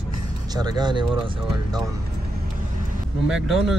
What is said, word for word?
چرګانې ورسول ډاون. نو مکډونالډ